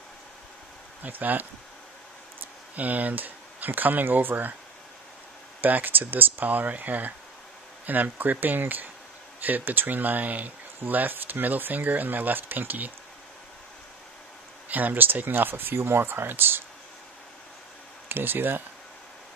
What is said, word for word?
like that, and I'm coming over back to this pile right here, and I'm gripping it between my left middle finger and my left pinky, and I'm just taking off a few more cards. Can you see that?